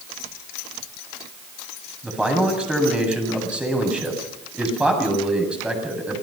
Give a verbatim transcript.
The final extermination of the sailing ship is popularly expected at